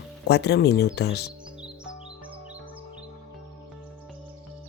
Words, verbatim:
cuatro minutos.